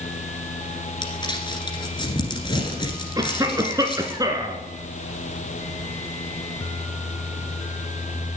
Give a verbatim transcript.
(no speech)